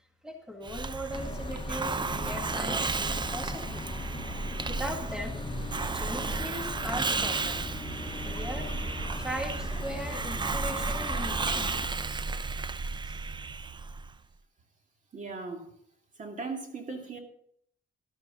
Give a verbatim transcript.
Like role models reduce fear and curiosity. Without them, change feels hard to process. Fear thrives where inspiration meets. Yeah, sometimes people feel